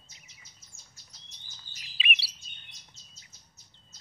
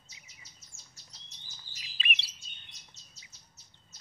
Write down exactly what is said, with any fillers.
(no speech)